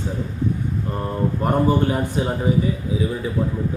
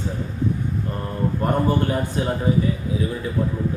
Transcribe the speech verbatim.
వారంబోగు lands ఇలాంటివి అయితే revenue department